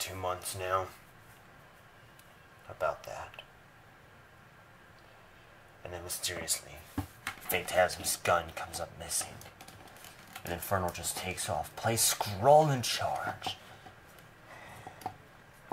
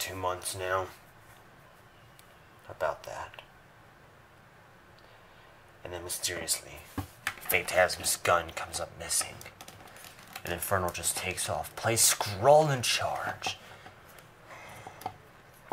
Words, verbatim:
two months now. About that. And then mysteriously, Phantasma's gun comes up missing. And Infernal just takes off. Plays Skrull in charge.